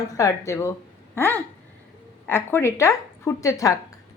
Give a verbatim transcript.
Cornflour দেবো। হ্যাঁ, এখন এটা ফুটতে থাক।